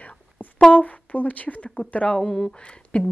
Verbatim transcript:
впав, отримав таку травму,